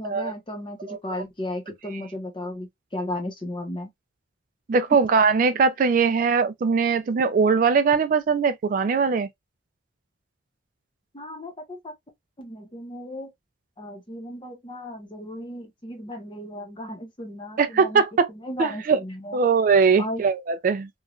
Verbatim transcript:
लगा है तो मैं तुझे कॉल किया है कि तुम मुझे बताओगी क्या गाने सुनूं अब मैं। देखो गाने का तो ये है, तुमने तुम्हें ओल्ड वाले गाने पसंद है पुराने वाले? हाँ मैं पता सब सुन लेती हूँ। मेरे अ, जीवन का इतना जरूरी चीज बन गई है अब गाने सुनना, तो मैंने इतने गाने सुने हैं। ओ भाई और क्या बात है।